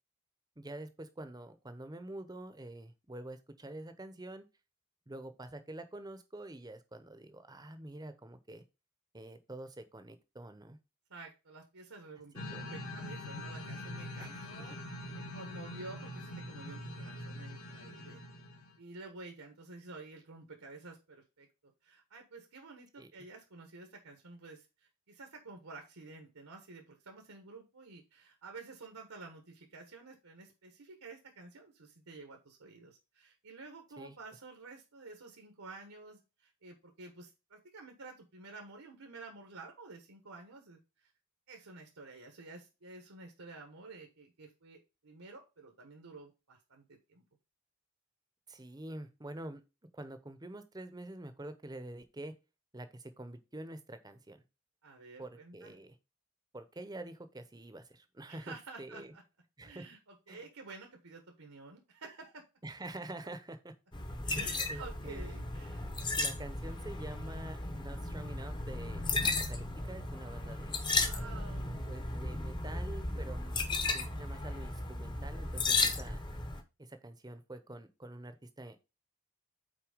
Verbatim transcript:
Ya después cuando cuando me mudo, eh, vuelvo a escuchar esa canción, luego pasa que la conozco y ya es cuando digo: "Ah, mira, como que, eh, todo se conectó", ¿no? Exacto, las piezas de un Así fue. rompecabezas, ¿no? La canción me encantó, me conmovió, porque sí te conmovió en tu corazón ahí por ahí de y la huella, entonces hizo ahí el rompecabezas perfecto. Ay, pues qué bonito que Sí. hayas conocido esta canción, pues, quizás hasta como por accidente, ¿no? Así de porque estamos en grupo y a veces son tantas las notificaciones, pero en específica esta canción, pues sí te llegó a tus oídos. Y luego, ¿cómo Sí, pasó el resto de esos cinco años? Eh, porque, pues, prácticamente era tu primer amor y un primer amor largo de cinco años, eh, es una historia ya, eso ya es ya es una historia de amor, eh, que que fue primero, pero también duró bastante tiempo. sí, bueno, cuando cumplimos tres meses, me acuerdo que le dediqué la que se convirtió en nuestra canción, A ver, cuenta. porque porque ella dijo que así iba a ser. Este Okey, qué bueno que pidió tu opinión. Este, Okey. la canción se llama Not Strong Enough de Apocalíptica, es una banda de, Guau. pues, de metal, pero, mm, se inclina más a lo instrumental, entonces esa esa canción fue con con un artista